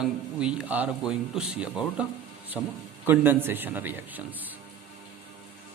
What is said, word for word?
we are going to see about uh, some condensation reactions.